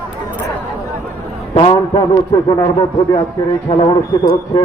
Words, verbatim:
টান টান উত্তেজনার মধ্য দিয়ে আজকের এই খেলা অনুষ্ঠিত হচ্ছে।